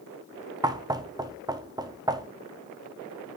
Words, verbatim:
(no speech)